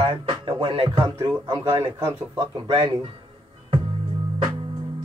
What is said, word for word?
And when they come through, I'm gonna come so fucking brand new.